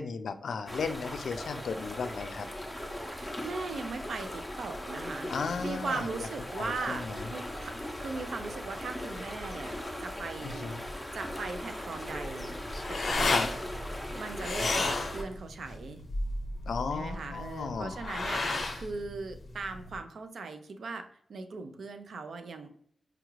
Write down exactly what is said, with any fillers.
มีแบบอ่าเล่นแอปพลิเคชันตัวนี้บ้างไหมครับ? แม่ยังไม่ไป TikTok นะคะ อา มีความรู้สึกวอยากไป่า ใช่ไหม? คือมีความรู้สึกว่า ถ้าคุณแม่เนี่ยจะไป อือฮึ จะไปแพลตฟอร์มใด ครับ มันจะเริ่มจากเพื่อนเขาใช้ อ๋อ ใช่ไหมคะ เออ เพราะฉะนั้นเนี่ย คือตามความเข้าใจคิดว่า ในกลุ่มเพื่อนเขาอะยัง